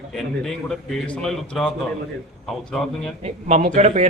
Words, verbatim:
എന്റെയും കൂടെ പേഴ്സണൽ ഉത്തരവാദിത്തമാണ്. ആ ഉത്തരവാദിത്തം ഞാൻ മമ്മൂക്കയുടെ പേര്